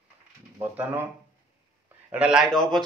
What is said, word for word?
बर्तमान एटा light of